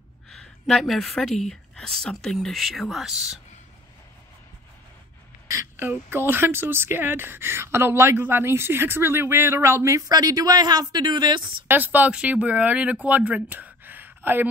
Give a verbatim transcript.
Nightmare Freddy has something to show us. Oh god, I'm so scared. I don't like Vanny. She acts really weird around me. Freddy, do I have to do this? Yes, Foxy, we're already in a quadrant. I am